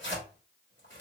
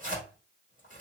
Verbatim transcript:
(no speech)